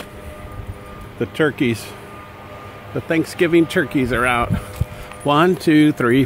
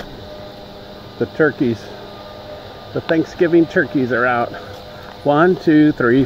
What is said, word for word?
The turkeys, the Thanksgiving turkeys are out. One, two, three,